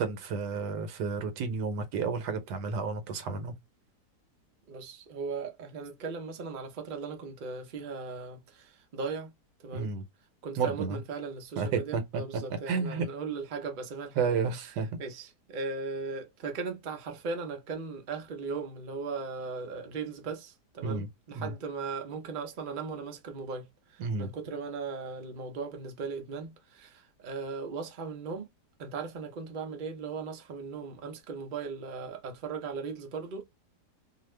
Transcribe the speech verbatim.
في في روتين يومك، ايه اول حاجة بتعملها اول ما تصحى من النوم؟ بس هو احنا هنتكلم مثلا على الفترة اللي انا كنت فيها ضايع. تمام. مم. كنت فيها مدمن مدمن ها؟ فعلا للسوشيال ميديا. اه بالظبط، احنا نقول الحاجة بأساميها الحقيقية. ايوه. ماشي. اه فكانت حرفيا انا كان اخر اليوم اللي هو ريلز بس. تمام. مم. مم. لحد ما ممكن اصلا انام وانا ماسك الموبايل، من مم. كتر ما انا الموضوع بالنسبة لي ادمان. أه واصحى من النوم. انت عارف انا كنت بعمل ايه؟ اللي هو انا اصحى من النوم امسك الموبايل، آه، اتفرج على ريلز برضو.